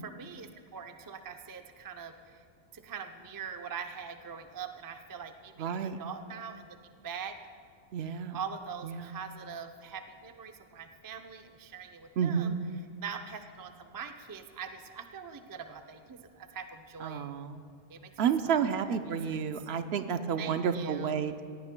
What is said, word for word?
for me, it's important to, like I said, to kind of to kind of mirror what I had growing up, and I feel like me being an Right. adult now and looking back, Yeah. all of those Yeah. positive, happy memories with my family and sharing it with them, Mhm. now passing it on to my kids, I just I feel really good about that. It gives a type of joy. Oh, It makes me I'm so smile. happy for Yes, it you. is. I think that's a Thank wonderful you. way